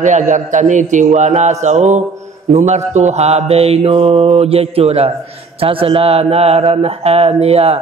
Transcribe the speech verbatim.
agartaniiti waan haasa'u numartuu haa beeynu jechuudha. taslaa naaran haamiyaa